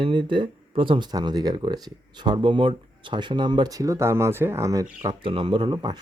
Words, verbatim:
শ্রেণীতে প্রথম স্থান অধিকার করেছি। সর্বমোট ছয়শো নাম্বার ছিল, তার মাঝে আমার প্রাপ্ত নম্বর হলো পাঁচশো